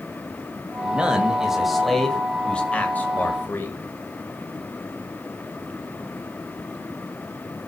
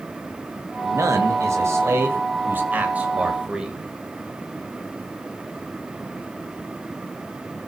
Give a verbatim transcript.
None is a slave whose acts are free.